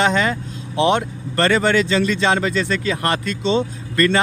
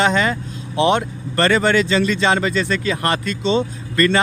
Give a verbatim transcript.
है और बड़े बड़े जंगली जानवर जैसे कि हाथी को बिना